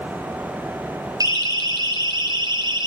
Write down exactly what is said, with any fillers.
(no speech)